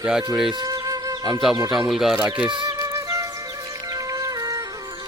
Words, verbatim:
त्याच वेळेस आमचा मोठा मुलगा राकेश